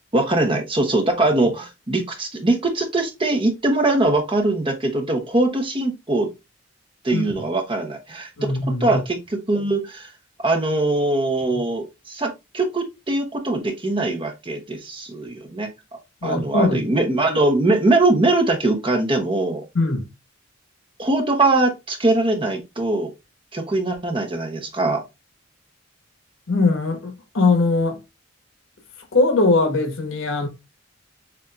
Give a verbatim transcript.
分からない。そうそう。だから、あの、理屈、理屈として言ってもらうのは分かるんだけど、でも、コード進行っていうのが分からない。ってことは、結局、あのー作曲っていうこともできないわけですよね。ああの、ある意味、めあのメメロ、メロだけ浮かんでも、うん。コードがつけられないと曲にならないじゃないですか。うん。あの、コードは別にあ